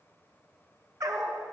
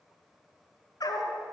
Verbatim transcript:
(no speech)